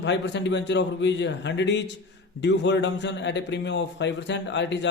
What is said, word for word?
five percent debenture of rupees one hundred each, due for redemption at a premium of five percent. R T is